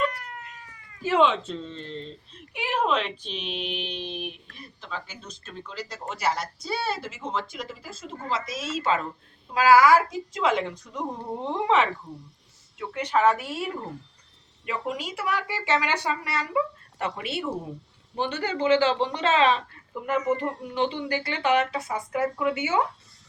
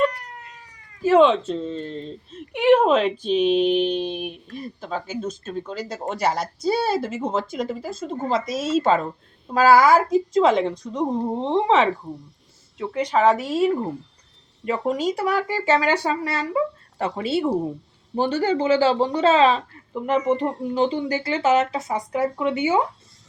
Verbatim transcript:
কি হয়েছে কি হয়েছে তোমাকে দুষ্টুমি করে দেখো ও জ্বালাচ্ছে তুমি ঘুমাচ্ছিল তুমি তো শুধু ঘুমাতেই পারো তোমার আর কিচ্ছু ভালো লাগে না শুধু ঘুম আর ঘুম চোখে সারাদিন ঘুম যখনই তোমাকে ক্যামেরার সামনে আনবো তখনই ঘুম বন্ধুদের বলে দাও বন্ধুরা তোমরা প্রথম নতুন দেখলে তারা একটা সাবস্ক্রাইব করে দিও